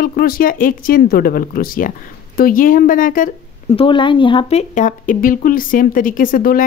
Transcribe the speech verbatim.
Double crochet, एक chain, दो double crochet. तो ये हम बनाकर दो लाइन यहाँ पे आप बिल्कुल सेम तरीके से दो लाइन